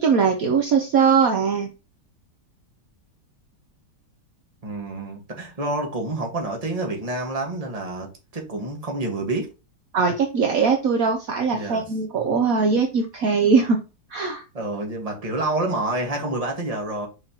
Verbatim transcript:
chung là kiểu sơ sơ à. Ừm, t Ro cũng hổng có nổi tiếng ở Việt Nam lắm nên là chắc cũng không nhiều người biết. Ờ, chắc vậy á, tui đâu phải là fan Yes. của, ơ, U-S U-K. Ừ, nhưng mà, kiểu, lâu lắm rồi, hai không mười ba tới giờ rồi.